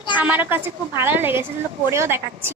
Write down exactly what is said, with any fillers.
আমারও কাছে খুব ভালো লেগেছে, পরেও দেখাচ্ছি।